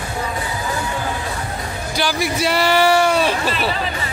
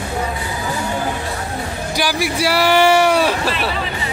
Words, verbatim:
Traffic jam.